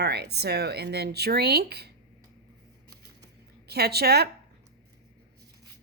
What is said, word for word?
All right, so, and then drink, ketchup,